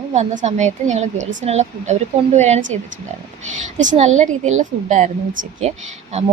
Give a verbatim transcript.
വന്ന സമയത്ത് ഞങ്ങൾ ഗേൾസിനുള്ള ഫുഡ് അവർ കൊണ്ടുവരികയാണ് ചെയ്തിട്ടുണ്ടായിരുന്നത്. അത്യാവശ്യം നല്ല രീതിയിലുള്ള ഫുഡായിരുന്നു ഉച്ചയ്ക്ക്.